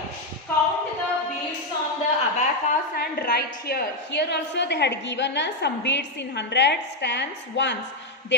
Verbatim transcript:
Count the beads on the abacus and write here. Here also they had given us some beads in hundreds, tens, ones. They